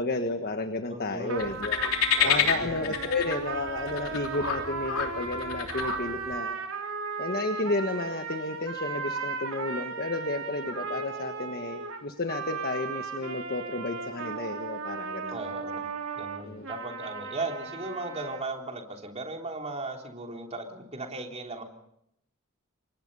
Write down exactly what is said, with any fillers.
Baga, di ba? Parang ganun tayo eh. Nakaka-ano, ito yun eh, nakaka-ano ng ego natin minsan pag gano'n na pinipilit na. Eh, naiintindihan naman natin yung intensyon na gustong tumulong. Pero siyempre, di ba, para sa atin eh, gusto natin tayo mismo yung magpo-provide sa kanila eh, di ba? Parang gano'n. Oo. Tapos ano, yan, siguro mga gano'n kaya kong palagpasin. Pero yung mga, mga siguro yung talagang pinakikailaman